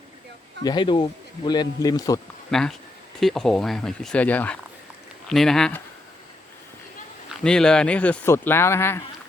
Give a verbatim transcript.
เดี๋ยวให้ดูบริเวณริมสุดนะที่โอ้โหแม่ผีเสื้อเยอะว่ะนี่นะฮะนี่เลยนี่คือสุดแล้วนะฮะ